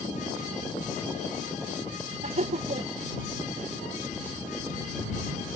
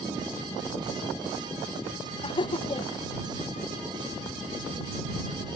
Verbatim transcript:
(no speech)